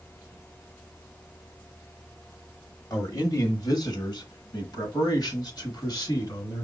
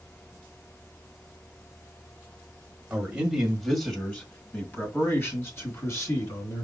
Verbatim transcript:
Our Indian visitors made preparations to proceed on their